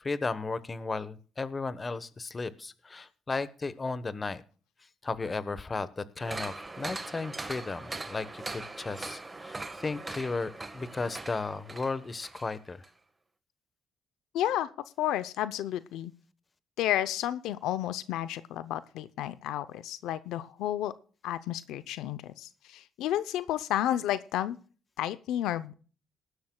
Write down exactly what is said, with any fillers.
freedom working while everyone else sleeps, like they own the night. Have you ever felt that kind of nighttime freedom, like you could just think clearer because the world is quieter? Yeah, of course, absolutely. There's something almost magical about late night hours, like the whole atmosphere changes. Even simple sounds like thumb typing or